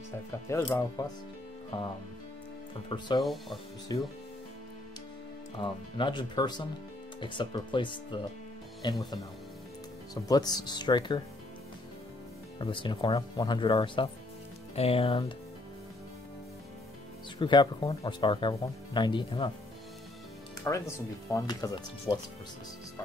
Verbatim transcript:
So I've got the other battle quest um, from Pursue or Pursue. Um, imagine person, except replace the N with a no. So Blitz Striker, or Blitz Unicorn, one hundred R S F, and Screw Capricorn or Spire Capricorn, ninety M F. I think this will be fun because it's Blitz versus Spire.